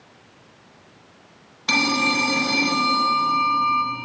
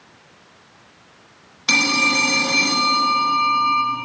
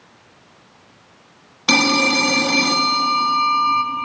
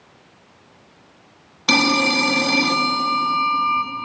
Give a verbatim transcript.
(no speech)